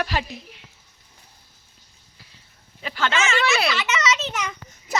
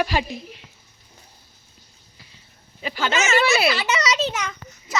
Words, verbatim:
ফাটাফাটি এ ফাটাফাটি বলে ফাটাফাটি না